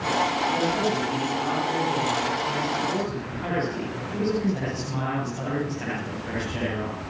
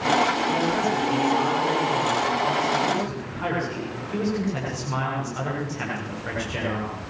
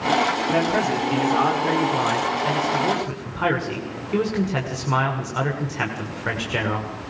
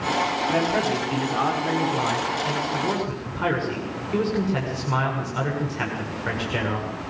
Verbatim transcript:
At present, in his odd frame of mind, and his bewilderment at piracy, he was content to smile his utter contempt of the French general,